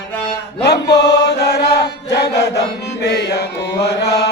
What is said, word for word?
Lambodara ಜಗದಂಬೆಯ ಕುವರ